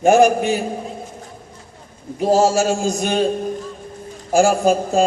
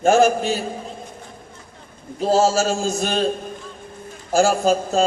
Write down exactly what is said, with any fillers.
Ya Rabbi dualarımızı Arafat'ta